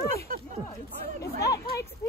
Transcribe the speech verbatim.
Is that Pike's Peak?